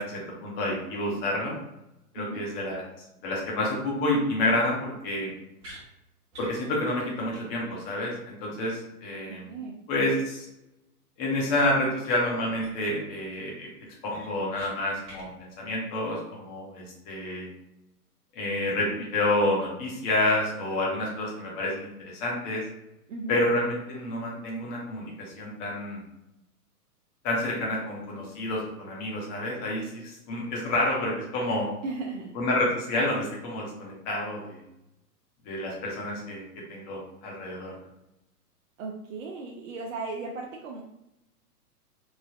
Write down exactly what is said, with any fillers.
cierto punto adictivo usarlo. Creo que es de las de las que más ocupo y y me agradan porque porque siento que no me quita mucho tiempo, ¿sabes? Entonces, eh, pues, en esa red social normalmente, eh, expongo nada más como pensamientos, como, este, eh, retuiteo noticias o algunas cosas que me parecen interesantes, Ujú. pero realmente no mantengo una comunicación tan tan cercana con conocidos o con amigos, ¿sabes? Ahí sí es un es raro porque es como una red social donde estoy como desconectado de de las personas que que tengo alrededor. Okey, y, o sea, y aparte como